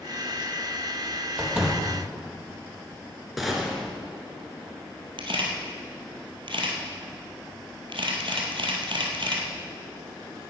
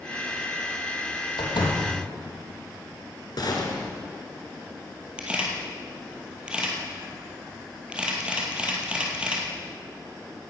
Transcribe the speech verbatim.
(no speech)